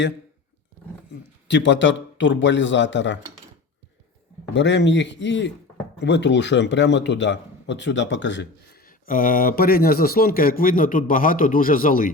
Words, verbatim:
типа турболізатора. Беремо їх і витрушуємо прямо туди. От сюди покажи. Передня заслонка, як видно, тут багато дуже золи.